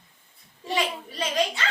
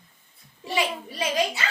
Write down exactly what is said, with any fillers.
Like, like, wait.